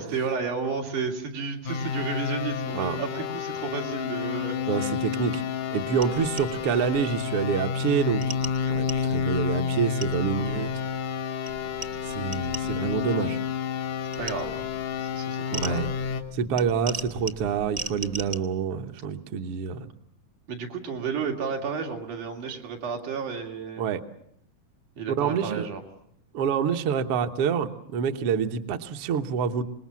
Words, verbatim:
C'était voilà, il y a un moment, c'est c'est du, tu sais, c'est du révisionnisme. Ah. Après coup, c'est trop facile de... Non, c'est technique. Et puis en plus, surtout qu'à l'aller, j'y suis allé à pied, donc ouais, très bien aller à pied, c'est vingt minutes. C'est vraiment dommage. C'est pas grave. C'est ouais. C'est pas grave, c'est trop tard, il faut aller de l'avant, j'ai envie de te dire. Mais du coup, ton vélo est pas réparé, genre vous l'avez emmené chez le réparateur et... Ouais. Il est On l'a pas emmené réparé, chez... genre. On l'a emmené chez le réparateur. Le mec, il avait dit pas de souci, on pourra vous